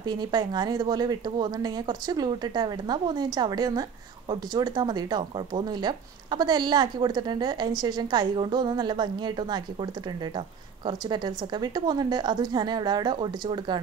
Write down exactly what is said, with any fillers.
അപ്പോൾ ഇനിയിപ്പോൾ എങ്ങാനും ഇതുപോലെ വിട്ടു പോകുന്നുണ്ടെങ്കിൽ കുറച്ച് ഗ്ലൂ ഇട്ടിട്ട് എവിടുന്നാ പോകുന്നതെന്ന് വെച്ചാൽ അവിടെ ഒന്ന് ഒട്ടിച്ചു കൊടുത്താൽ മതി കേട്ടോ, കുഴപ്പമൊന്നുമില്ല. അപ്പോൾ അതെല്ലാം ആക്കി കൊടുത്തിട്ടുണ്ട്. അതിന് ശേഷം കൈ കൊണ്ടും ഒന്ന് നല്ല ഭംഗിയായിട്ടൊന്ന് ആക്കി കൊടുത്തിട്ടുണ്ട് കേട്ടോ. കുറച്ച് പെറ്റൽസൊക്കെ വിട്ടു പോകുന്നുണ്ട്, അതും ഞാൻ അവിടെ അവിടെ ഒട്ടിച്ചു കൊടുക്കുകയാണ്.